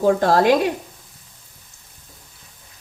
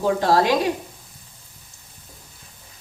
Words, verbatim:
को उल्टा लेंगे।